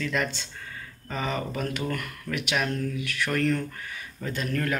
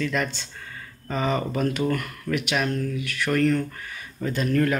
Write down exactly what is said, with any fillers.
See, that's uh, Ubuntu, which I'm showing you with the new laptop.